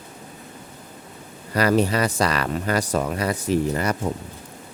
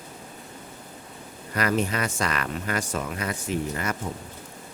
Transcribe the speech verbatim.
ห้ามีห้าสาม ห้าสอง ห้าสี่นะครับผม